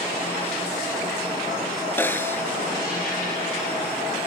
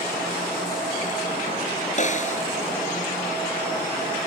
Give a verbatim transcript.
(no speech)